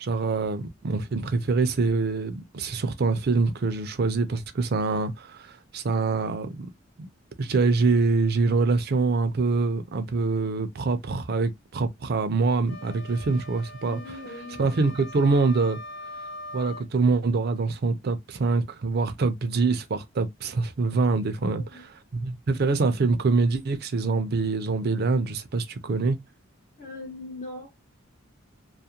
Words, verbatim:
Genre, euh, mon film préféré, c'est c'est surtout un film que je choisis parce que ça, a un- ça, a un- je dirais, j'ai j'ai une relation un peu un peu propre avec propre à moi avec le film, tu vois. C'est pas c'est pas un film que tout le monde euh, voilà que tout le monde aura dans son top cinq voire top dix voire top vingt des fois même. Mon préféré, c'est un film comédique, c'est Zombie Zombieland. Je sais pas si tu connais. Euh, non.